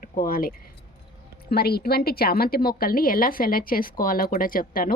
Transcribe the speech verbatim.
పెట్టుకోవాలి. మరి ఇటువంటి చామంతి మొక్కల్ని ఎలా సెలెక్ట్ చేసుకోవాలో కూడా చెప్తాను.